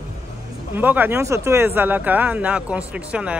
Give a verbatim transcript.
Mboka nyonso to ezalaka na construction na